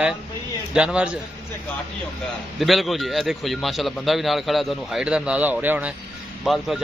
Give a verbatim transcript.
जानवर बिल्कुल जी। ए देखो जी माशाल्लाह बंदा भी नाल खड़ा, तुहानू हाइट दा अंदाजा हो रहा होना है। बाद